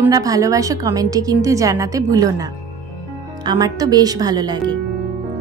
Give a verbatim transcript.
তোমরা ভালোবাসো কমেন্টে কিন্তু জানাতে ভুলো না। আমার তো বেশ ভালো লাগে।